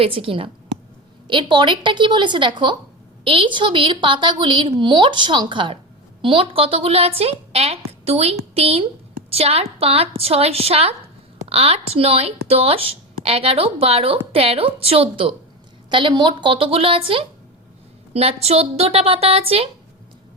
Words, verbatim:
হয়েছে কিনা। এর পরেরটা কি বলেছে দেখো, এই ছবির পাতাগুলির মোট সংখ্যার, মোট কতগুলো আছে, এক দুই তিন চার পাঁচ ছয় সাত আট নয় দশ এগারো বারো তেরো চোদ্দো, তাহলে মোট কতগুলো আছে না চোদ্দোটা পাতা আছে।